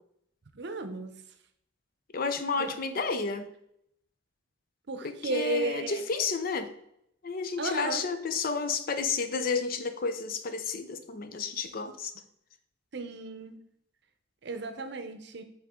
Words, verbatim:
Vamos. Eu acho uma ótima ideia. Porque, porque é difícil, né? Aí a gente uhum. acha pessoas parecidas e a gente lê coisas parecidas também, a gente gosta. Sim, exatamente.